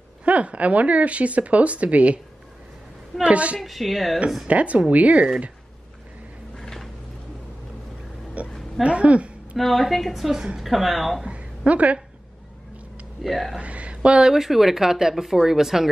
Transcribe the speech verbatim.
Huh, I wonder if she's supposed to be. No, I think she is. That's weird. I don't know. No, I think it's supposed to come out. Okay. Yeah. Well, I wish we would have caught that before he was hungry.